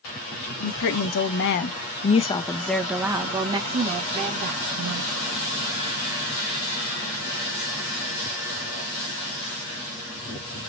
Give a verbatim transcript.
The pertinent old man, Yusuf observed aloud, while Maximov ran back to Marfa.